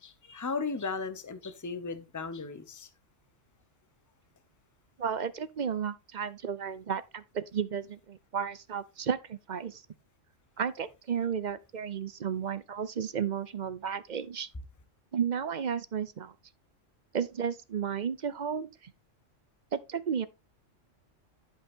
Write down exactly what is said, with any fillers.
How do you balance empathy with boundaries? Well, it took me a long time to learn that empathy doesn't require self sacrifice. I can care without carrying someone else's emotional baggage. And now I ask myself, is this mine to hold? It took me